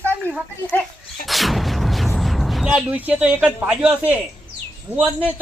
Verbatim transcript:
તાની વકરી હે લા ડુઈસે તો એક જ ભાજ્યો છે હું જ ને